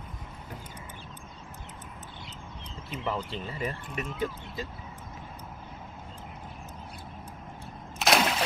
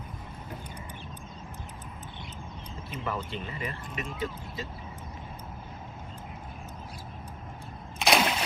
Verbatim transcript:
กินเบาจริงนะเดี๋ยวดึงจึ๊กจึ๊ก